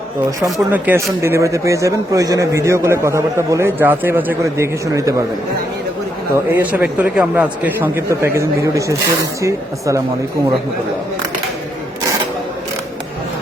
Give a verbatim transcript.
তো সম্পূর্ণ cash on ডেলিভারিতে পেয়ে যাবেন। প্রয়োজনে ভিডিও কলে কথাবার্তা বলে যাচাই বাছাই করে দেখে শুনে নিতে পারবেন। তো এই এসব ব্যক্তি রেখে আমরা আজকে সংক্ষিপ্ত প্যাকেজিং ভিডিওটি শেষ করে দিচ্ছি। আসসালামু আলাইকুম ওয়া রাহমাতুল্লাহ।